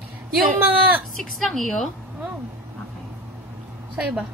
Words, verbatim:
Yung mga... six lang iyo? Oh. Okay. Sa iba?